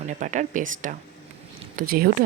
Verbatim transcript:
ধনে পাতার পেস্টটা। তো যেহেতু